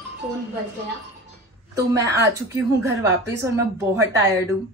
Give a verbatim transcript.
Phone बज गया। तो मैं आ चुकी हूँ घर वापस और मैं बहुत टायर्ड हूँ।